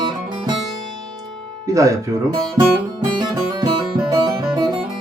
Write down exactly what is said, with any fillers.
Bir daha yapıyorum.